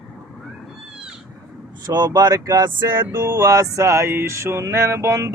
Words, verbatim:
সবার কাছে দুয়া চাই শুনেন বন্ধু।